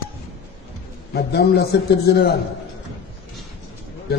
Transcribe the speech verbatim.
Madame la secrétaire générale.